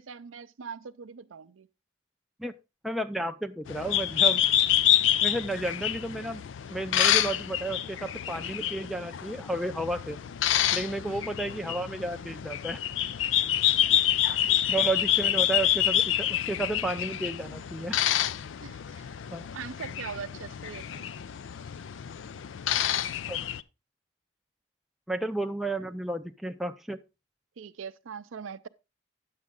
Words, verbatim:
ऐसा मैं इसमें आंसर थोड़ी बताऊंगी। मैं अपने आप से पूछ रहा हूँ, मतलब वैसे न जनरली तो मैं ना मैं मैंने जो लॉजिक बताया उसके हिसाब से पानी में तेज जाना चाहिए हवे हवा से, लेकिन मेरे को वो पता है कि हवा में ज़्यादा तेज जाता है। जो लॉजिक से मैंने बताया उसके हिसाब से उसके हिसाब से पानी में तेज जाना चाहिए। आंसर क्या होगा अच्छे से? मेटल बोलूंगा या मैं अपने लॉजिक के हिसाब से? ठीक है, इसका आंसर मेटल।